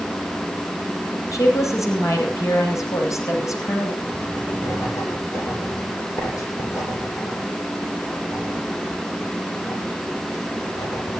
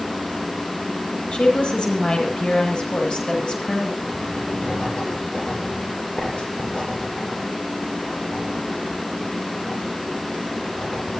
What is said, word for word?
Shapeless as he might appear on his horse that was curling.